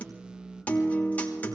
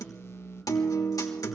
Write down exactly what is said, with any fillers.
(no speech)